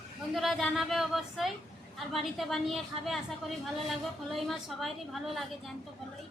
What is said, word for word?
বন্ধুরা জানাবে অবশ্যই, আর বাড়িতে বানিয়ে খাবে, আশা করি ভালো লাগবে। ফলই মাছ সবাইরই ভালো লাগে, জ্যান্ত ফলই।